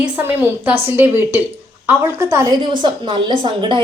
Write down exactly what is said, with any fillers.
ഈ സമയം മുംതാസിന്റെ വീട്ടിൽ അവൾക്ക് തലേ ദിവസം നല്ല സങ്കടമായി.